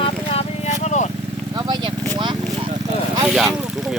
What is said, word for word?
เป็นงานเป็นยังไงมาโหลดเราไปอยากหัวทุกอย่างทุก